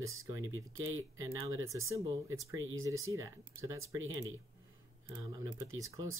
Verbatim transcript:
This is going to be the gate, and now that it's a symbol, it's pretty easy to see that. So that's pretty handy. Um, I'm going to put these closer.